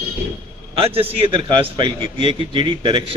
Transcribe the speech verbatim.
ਅੱਜ ਅਸੀਂ ਇਹ ਦਰਖਾਸਤ ਫਾਈਲ ਕੀਤੀ ਹੈ ਕਿ ਜਿਹੜੀ ਡਾਇਰੈਕਸ਼ਨ